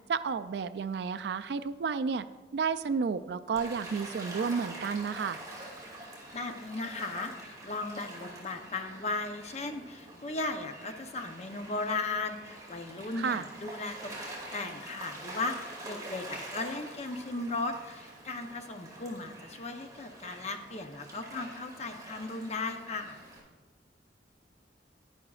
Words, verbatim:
จะออกแบบยังไงอะคะให้ทุกวัยเนี่ยได้สนุกแล้วก็อยากมีส่วนร่วมเหมือนกันนะคะแบบนี้นะคะลองแบ่งบทบาทตามวัยเช่นผู้ใหญ่อะก็จะสอนเมนูโบราณวัยรุ่นค่ะดูแลตกแต่งค่ะหรือว่าเด็กๆก็เล่นเกมชิมรสการผสมกลุ่มอาจจะช่วยให้เกิดการแลกเปลี่ยนแล้วก็ความเข้าใจข้ามรุ่นได้ค่ะ